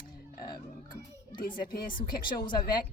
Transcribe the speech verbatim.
ähm, diese P S U quelque chose avec.